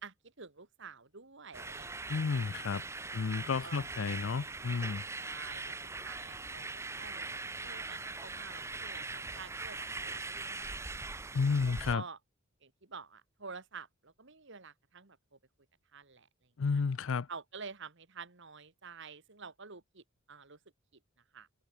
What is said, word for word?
อะคิดถึงลูกสาวด้วยอืมครับอืมก็เข้าใจเนาะอืมใช่ค่ะใช่ก็ช่วงนั้นเขามาป่วยสำคัญก็เลยต้องเสียชีวิตอะค่ะอืมแล้วก็ครับอย่างที่บอกอะโทรศัพท์เราก็ไม่มีเวลากระทั่งแบบโทรไปคุยกับท่านแหละอะไรอย่างเงี้ยอืมครับเขาก็เลยทำให้ท่านน้อยใจซึ่งเราก็รู้ผิดอ่ารู้สึกผิดน่ะค่ะ